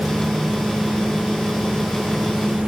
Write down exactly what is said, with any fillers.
(no speech)